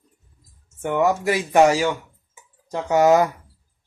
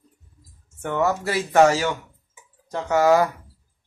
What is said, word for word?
So, upgrade tayo. Tsaka,